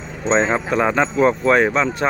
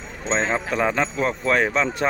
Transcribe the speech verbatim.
กล้วยครับตลาดนัดวัวกล้วยบ้านชา